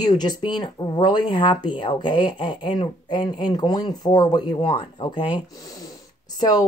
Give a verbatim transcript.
you just being really happy, okay? And, and, and going for what you want, okay? So